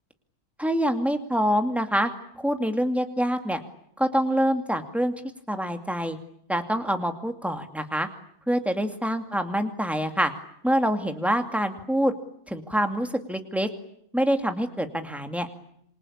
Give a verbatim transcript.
ถ้ายังไม่พร้อมนะคะพูดในเรื่องยากๆเนี่ยก็ต้องเริ่มจากเรื่องที่สบายใจจะต้องเอามาพูดก่อนนะคะเพื่อจะได้สร้างความมั่นใจอะค่ะเมื่อเราเห็นว่าการพูดถึงความรู้สึกเล็กๆไม่ได้ทำให้เกิดปัญหาเนี่ย